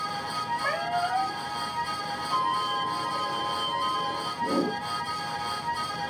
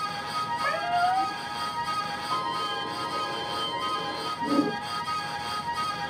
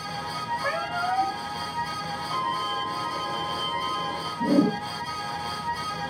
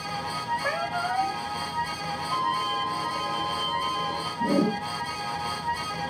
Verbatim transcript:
(no speech)